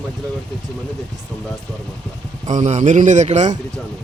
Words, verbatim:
మధ్యలో కూడా తెచ్చి మళ్ళీ తెచ్చిస్తాం దాస్తవారం అట్లా. అవునా, మీరుండేది ఎక్కడ?